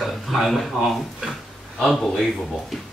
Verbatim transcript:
Unbelievable.